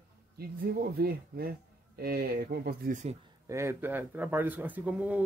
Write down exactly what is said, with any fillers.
de desenvolver, né? É, como eu posso dizer assim, é, trabalhos assim como